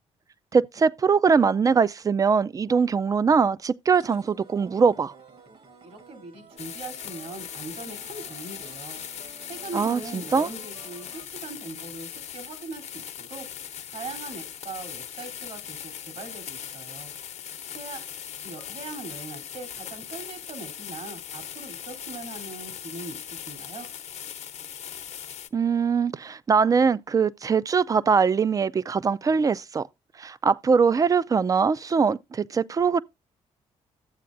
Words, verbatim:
대체 프로그램 안내가 있으면 이동 경로나 집결 장소도 꼭 물어봐. 이렇게 미리 준비하시면 안전에 큰 도움이 돼요. 아, 최근에는 진짜? 여행객이 실시간 정보를 쉽게 확인할 수 있도록 다양한 앱과 웹사이트가 계속 개발되고 있어요. 해양, 여- 해양을 여행할 때 가장 편리했던 앱이나 앞으로 있었으면 하는 기능이 있으신가요? 음, 나는 그 제주 바다 알림이 앱이 가장 편리했어. 앞으로 해류 변화, 수온, 대체 프로그램